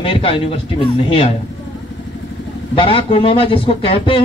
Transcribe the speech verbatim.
America university में नहीं आया। बराक ओबामा जिसको कहते हैं